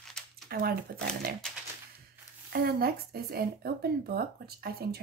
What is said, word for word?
I wanted to put that in there. And then next is an open book, which I think